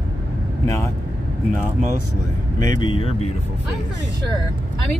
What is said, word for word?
Not, not mostly. Maybe your beautiful face. I'm pretty sure. I mean,